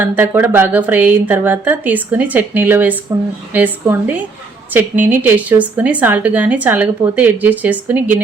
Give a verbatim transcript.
అంతా కూడా బాగా ఫ్రై అయిన తర్వాత తీసుకుని చట్నీలో వేసుకు వేసుకోండి చట్నీని టేస్ట్ చూసుకుని సాల్ట్ కానీ చాలకపోతే అడ్జస్ట్ చేసుకుని గిన్నె